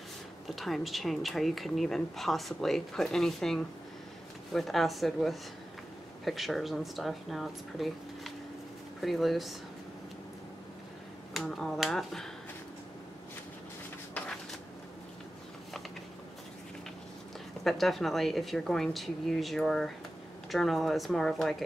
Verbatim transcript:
the times change, how you couldn't even possibly put anything with acid with pictures and stuff. Now it's pretty pretty loose on all that. But definitely if you're going to use your journal as more of like a